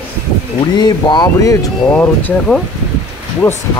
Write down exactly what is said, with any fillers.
ওরে বাপরে ঝড় হচ্ছে দেখো পুরো